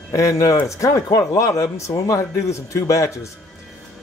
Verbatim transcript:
And uh, it's kind of quite a lot of them, so we might have to do this in two batches.